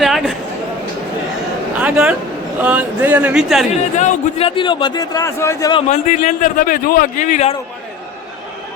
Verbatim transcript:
આગળ જઈ અને વિચારીને જાઓ. ગુજરાતીનો બધે ત્રાસ હોય છે. મંદિરની અંદર તમે જુઓ કેવી રાડો પાડે.